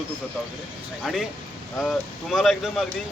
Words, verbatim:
सत्तावगैरे आणि तुम्हाला एकदम अगदी